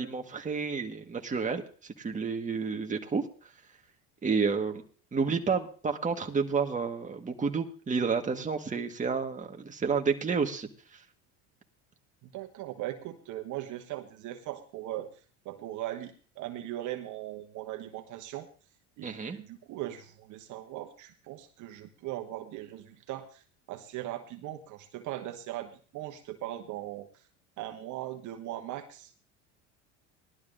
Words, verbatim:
aliments frais et naturels, si tu les, les trouves. Et euh, n'oublie pas, par contre, de boire euh, beaucoup d'eau. L'hydratation, c'est, c'est un, c'est l'un des clés aussi. D'accord, bah écoute, euh, moi je vais faire des efforts pour, euh, bah, pour ali- améliorer mon, mon alimentation. Et Mhm. du coup, euh, je voulais savoir, tu penses que je peux avoir des résultats assez rapidement? Quand je te parle d'assez rapidement, je te parle dans un mois, deux mois max.